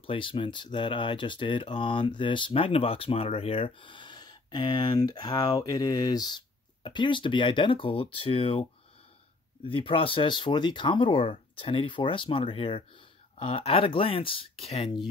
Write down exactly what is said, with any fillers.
placement that I just did on this Magnavox monitor here, and how it is appears to be identical to the process for the Commodore ten eighty-four S monitor here. Uh, at a glance, can you